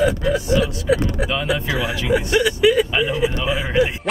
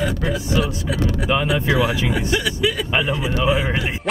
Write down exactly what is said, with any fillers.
We're so screwed. Donna, if you're watching this, alam mo na already.